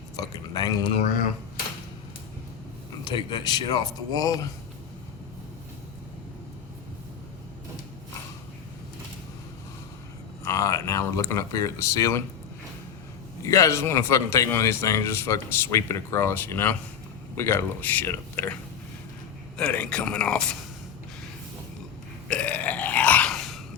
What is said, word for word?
fucking dangling around. I'm gonna take that shit off the wall. Alright, now we're looking up here at the ceiling. You guys just want to fucking take one of these things, just fucking sweep it across, you know? We got a little shit up there. That ain't coming off.